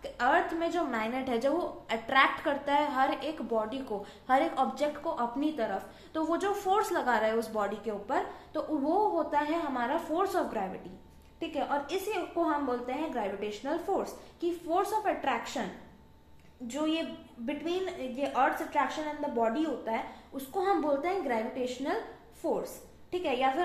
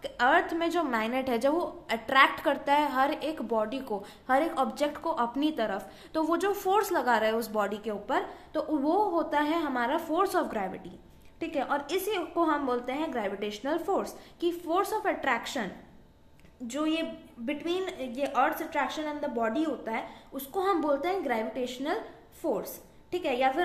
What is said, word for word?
अर्थ में जो मैग्नेट है, जब वो अट्रैक्ट करता है हर एक बॉडी को, हर एक ऑब्जेक्ट को अपनी तरफ, तो वो जो फोर्स लगा रहा है उस बॉडी के ऊपर, तो वो होता है हमारा फोर्स ऑफ ग्रेविटी, ठीक है। और इसी को हम बोलते हैं ग्रेविटेशनल फोर्स, कि फोर्स ऑफ अट्रैक्शन जो ये बिटवीन ये अर्थ अट्रैक्शन एंड द बॉडी होता है, उसको हम बोलते हैं ग्रेविटेशनल फोर्स, ठीक है। या फिर